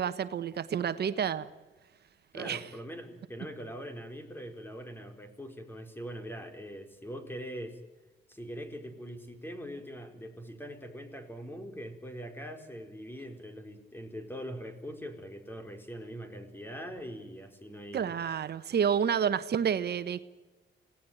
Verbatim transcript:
va a ser publicación gratuita. Claro, por lo menos que no me colaboren a mí, pero que colaboren a los refugios, como decir, bueno, mirá, eh, si vos querés, si querés que te publicitemos, de última, depositar en esta cuenta común que después de acá se divide entre los entre todos los refugios para que todos reciban la misma cantidad y así no hay... Claro, sí, o una donación de, de, de